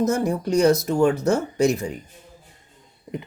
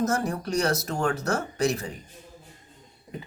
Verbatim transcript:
the nucleus towards the periphery. It